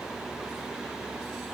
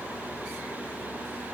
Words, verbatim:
(no speech)